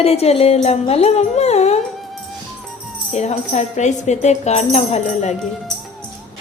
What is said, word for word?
চলে এলাম। ভালো মাম্মা, এরকম সারপ্রাইজ পেতে কার না ভালো লাগে।